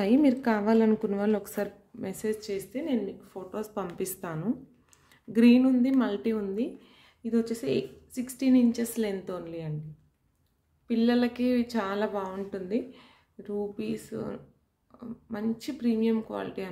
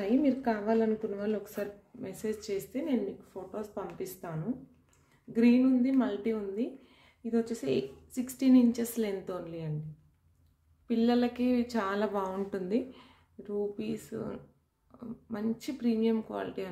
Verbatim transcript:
మీరు కావాలనుకున్న వాళ్ళు ఒకసారి మెసేజ్ చేస్తే నేను మీకు ఫొటోస్ పంపిస్తాను. గ్రీన్ ఉంది, మల్టీ ఉంది. ఇది వచ్చేసి సిక్స్టీన్ ఇంచెస్ లెంత్ ఓన్లీ అండి. పిల్లలకి చాలా బాగుంటుంది. రూపీస్ మంచి ప్రీమియం క్వాలిటీ.